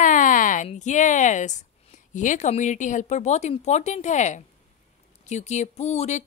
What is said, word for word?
yes, ये community helper बहुत important है क्योंकि ये पूरे